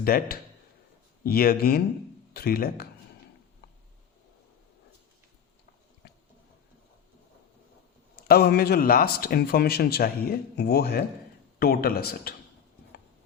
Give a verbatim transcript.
that, ये again three lakh, अब हमें जो लास्ट इंफॉर्मेशन चाहिए वो है टोटल एसेट।